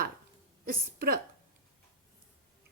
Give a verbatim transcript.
स्प्र